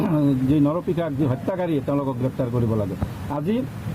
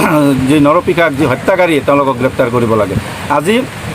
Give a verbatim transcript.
যি নৰপিশাচ যি হত্যাকাৰী তেওঁলোকক গ্ৰেপ্তাৰ কৰিব লাগে। আজি